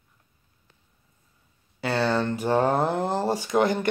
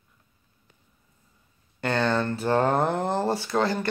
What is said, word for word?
And uh, let's go ahead and get